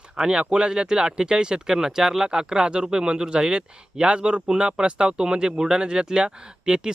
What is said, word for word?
आणि अकोला जिल्ह्यातील अठ्ठेचाळीस शेतकऱ्यांना चार लाख अकरा हजार रुपये मंजूर झालेले आहेत। याचबरोबर पुन्हा प्रस्ताव तो म्हणजे बुलढाणा जिल्ह्यातल्या तेहतीस